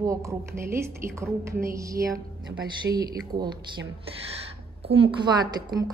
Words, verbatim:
Крупный лист и крупные большие иголки. Кумкваты. Кумкваты